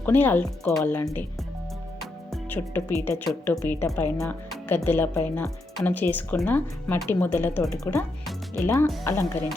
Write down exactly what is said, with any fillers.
కొని కలుపుకోవాలండి. చుట్టు పీట చుట్టు పీట పైన గద్దెల పైన మనం చేసుకున్న మట్టి ముద్దలతోటి కూడా ఇలా అలంకరించుకోవాలి.